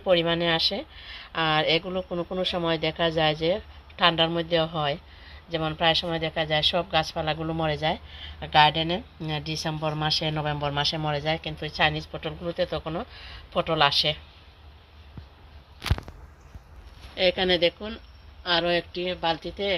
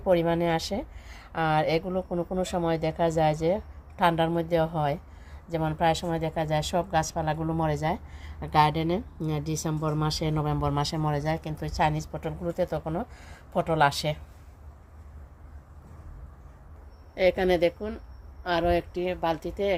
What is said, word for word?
পরিমাণে আসে। আর এগুলো কোনো কোনো সময় দেখা যায় যে ঠান্ডার মধ্যেও হয়, যেমন প্রায় সময় দেখা যায় সব গাছপালাগুলো মরে যায় গার্ডেনে, ডিসেম্বর মাসে নভেম্বর মাসে মরে যায়, কিন্তু চাইনিজ পটলগুলোতে তখনও পটল আসে। এখানে দেখুন আরও একটি বালতিতে